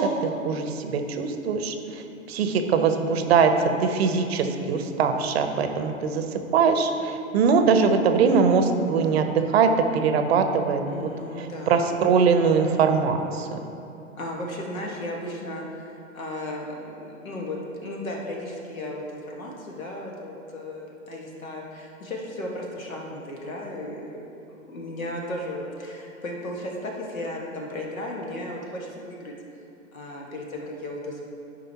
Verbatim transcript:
ты хуже себя чувствуешь, психика возбуждается, ты физически уставшая, поэтому ты засыпаешь, но даже в это время мозг твой не отдыхает, а перерабатывает вот Да. проскролленную информацию. А вообще, знаешь, я обычно, а, ну вот, ну да, периодически я вот информацию, да, эту вот э, листаю. Но чаще всего я просто в шахматы играю. И у меня тоже вот по- получается так, если я там проиграю, мне вот хочется выиграть а, перед тем, как я уйду